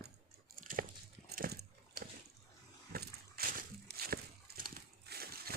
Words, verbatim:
(no speech)